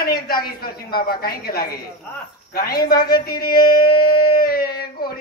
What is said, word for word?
एक जागी करशील बाबा काही के लागे काही भागती रे गोडी